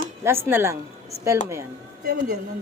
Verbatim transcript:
Last na lang. Spell mo yan.